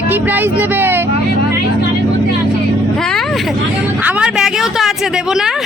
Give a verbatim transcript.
কি প্রাইজ নেবে? হ্যাঁ আমার ব্যাগেও তো আছে, দেবো না?